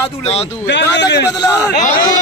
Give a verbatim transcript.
दादू दादू बदला